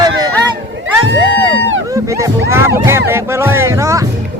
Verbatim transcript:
มีแต่ผู้งามผู้แก้มแดงไปเลยเนาะ